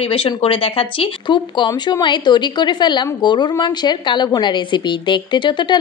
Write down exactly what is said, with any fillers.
পরিবেশন করে দেখাচ্ছি। খুব কম সময়ে তৈরি করে ফেললাম গরুর মাংসের কালো ভুনা রেসিপি। দেখতে যতটা